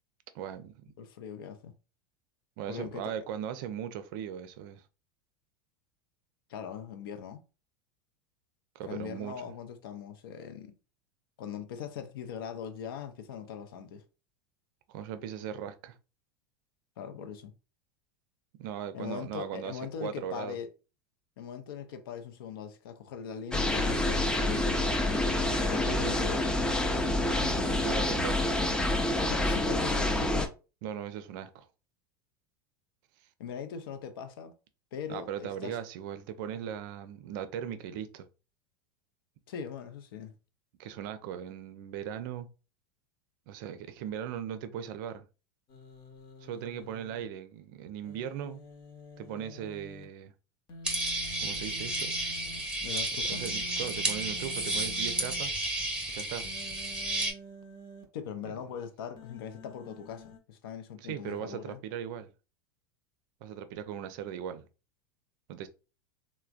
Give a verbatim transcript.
Bueno, el frío que hace. bueno, Porque eso- aunque a te... ver, cuando hace mucho frío, eso es. Claro, es invierno. O Claro, sea, pero mucho. invierno, ¿cuánto estamos? En... Cuando empieza a hacer diez grados ya, empieza a notar bastante. Cuando ya empieza a hacer rasca. Claro, por eso. No, a ver, El cuando, no, momento, cuando el hace momento en el que cuatro grados. pare, el momento en el que pares un segundo a a coger el aliento, No, no, eso es un asco. en veranito eso no te pasa, Ah, pero pero te estás... abrigás igual, te pones la, la térmica y listo. Sí, bueno, eso sí. Que es un asco. En verano, o sea, que- es que en verano no te puedes salvar. Solo tenés que poner el aire. En invierno te pones, eh, ¿cómo se dice esto? De la No estufa. sé, claro, te pones una estufa, te pones diez capas y ya está. Sí, pero en verano puedes estar sin camiseta por toda tu casa. Eso también es un Sí, punto muy a pero vas a favor, ¿eh? transpirar igual. Vas a transpirar con una cerda igual. No te,